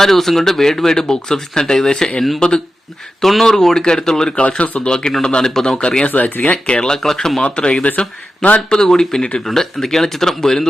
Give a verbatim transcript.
ദിവസം കൊണ്ട് world wide box ഓഫീസിനായിട്ട് ഏകദേശം എൺപത് തൊണ്ണൂറ് കോടിക്കടുത്തുള്ള ഒരു കളക്ഷൻ സ്വന്തമാക്കിയിട്ടുണ്ടെന്നാണ് ഇപ്പോൾ നമുക്ക് അറിയാൻ സാധിച്ചിരിക്കുന്നത്. കേരള കളക്ഷൻ മാത്രം ഏകദേശം നാൽപ്പത് കോടി പിന്നിട്ടിട്ടുണ്ട്. എന്തൊക്കെയാണ് ചിത്രം വരും